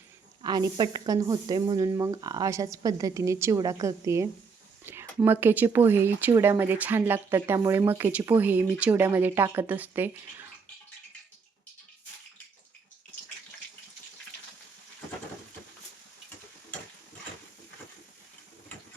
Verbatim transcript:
आणि पटकन होतो आहे म्हणून मग अशाच पद्धतीने चिवडा करते. मक्याचे पोहेही चिवड्यामध्ये छान लागतात, त्यामुळे मक्याचे पोहेही मी चिवड्यामध्ये टाकत असते.